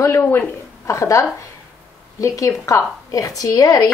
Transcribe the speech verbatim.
لون اخضر اللي كيبقى اختياري.